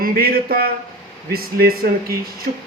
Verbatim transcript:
गंभीरता विश्लेषण की